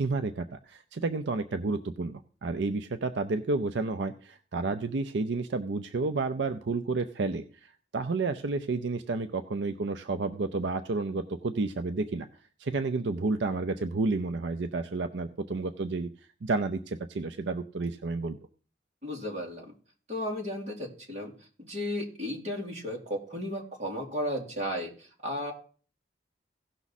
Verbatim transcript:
সীমারেখাটা সেটা কিন্তু অনেকটা গুরুত্বপূর্ণ। আর এই বিষয়টা তাদেরকেও বোঝানো হয়। তারা যদি সেই জিনিসটা বুঝেও বারবার ভুল করে ফেলে, তাহলে আসলে সেই জিনিসটা আমি কখনোই কোনো স্বভাবগত বা আচরণগত ক্ষতি হিসাবে দেখি না। সেখানে কিন্তু ভুলটা আমার কাছে ভুলই মনে হয়, যেটা আসলে আপনার প্রথমগত যেই জানার ইচ্ছেটা ছিল সেটার উত্তর হিসেবে আমি বলব। বুঝতে পারলাম। তো আমি জানতে চাচ্ছিলাম যে এইটার বিষয়ে কখনই বা ক্ষমা করা যায়? আর